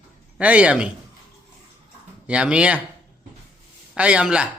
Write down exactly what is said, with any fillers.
એ Yami Yami એ યામલા